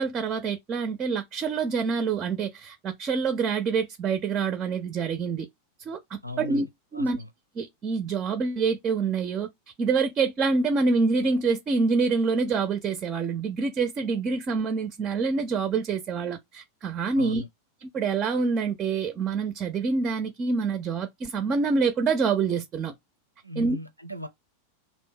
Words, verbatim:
తర్వాత ఎట్లా అంటే లక్షల్లో జనాలు అంటే లక్షల్లో గ్రాడ్యుయేట్స్ బయటకి రావడం అనేది జరిగింది. సో, అప్పటి అవును. నుంచి అవును. మనకి ఈ జాబులు ఏయైతే ఉన్నాయో ఇదివరకు ఎట్లా అంటే మనం ఇంజినీరింగ్ చేస్తే ఇంజినీరింగ్‌లోనే జాబులు చేసేవాళ్ళు. డిగ్రీ చేస్తే డిగ్రీకి సంబంధించిన దానిలోనే జాబులు చేసేవాళ్ళం. కానీ అవును. ఇప్పుడెలా ఉందంటే మనం చదివిన దానికి మన జాబ్‌కి సంబంధం లేకుండా జాబులు జేస్తున్నాం. హ్మ్. ఎందుకు అంటే వ